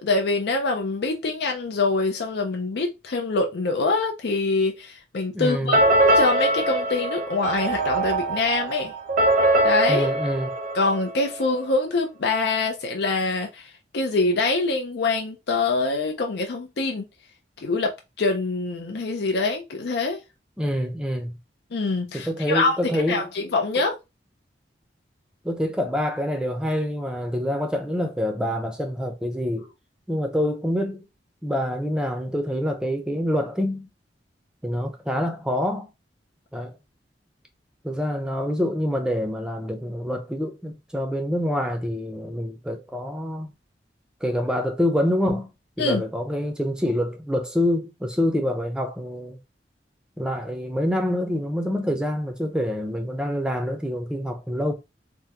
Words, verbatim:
Tại vì nếu mà mình biết tiếng Anh rồi, xong rồi mình biết thêm luật nữa thì mình tư Ừm. vấn cho mấy cái công ty nước ngoài hoạt động tại Việt Nam ấy. Đấy. Ừm, ừm. Còn cái phương hướng thứ ba sẽ là cái gì đấy liên quan tới công nghệ thông tin, kiểu lập trình hay gì đấy, kiểu thế. Ừm, ừm. Ừm, Thì tôi theo thấy ông tôi thì cái nào thấy triển vọng nhất? tôi thấy cả ba cái này đều hay, nhưng mà thực ra quan trọng nhất là phải ở bà bà xem hợp cái gì. Nhưng mà tôi không biết bà như nào, nhưng tôi thấy là cái cái luật ấy thì nó khá là khó. Đấy. Thực ra là nó ví dụ như mà để mà làm được luật ví dụ cho bên nước ngoài thì mình phải có, kể cả bà là tư vấn đúng không, thì bà Ừm, phải có cái chứng chỉ luật luật sư. Luật sư thì bà phải học lại mấy năm nữa thì nó mất rất mất thời gian, mà chưa kể mình còn đang đi làm nữa thì có khi học còn lâu.